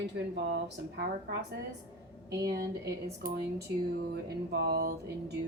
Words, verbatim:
to involve some power crosses, and it is going to involve induced